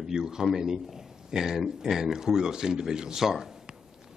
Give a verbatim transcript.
review how many and, and who those individuals are.